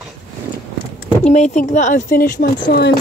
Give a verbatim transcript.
You may think that I've finished my slime.